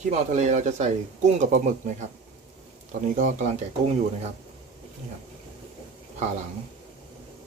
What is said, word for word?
ขี้เมาทะเลเราจะใส่กุ้งกับปลาหมึกนะครับตอนนี้ก็กำลังแกะกุ้งอยู่นะครับนี่ครับผ่าหลัง